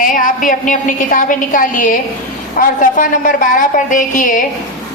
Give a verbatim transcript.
आप भी अपनी अपनी किताबें निकालिए और सफ़ा नंबर बारह पर देखिए।